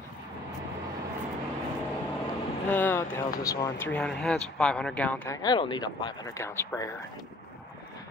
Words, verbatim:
Uh, what the hell is this one? three hundred, that's a five hundred gallon tank. I don't need a five hundred gallon sprayer.